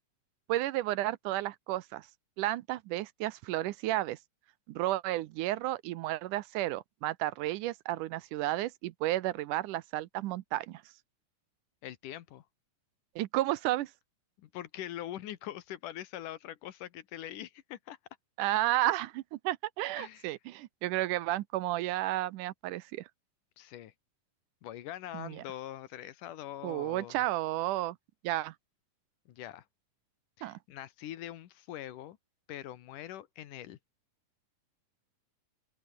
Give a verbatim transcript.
Puede devorar todas las cosas, plantas, bestias, flores y aves. Roba el hierro y muerde acero. Mata reyes, arruina ciudades y puede derribar las altas montañas. El tiempo. ¿Y cómo sabes? Porque lo único se parece a la otra cosa que te leí. Ah, sí, yo creo que van como ya me aparecía. Sí. Voy Ya. ganando tres a Oh, dos. chao. Ya. Ya. Hmm. Nací de un fuego, pero muero en él.